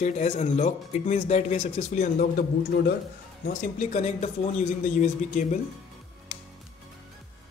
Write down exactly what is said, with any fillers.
state as unlock. It means that we have successfully unlocked the bootloader. Now simply connect the phone using the U S B cable.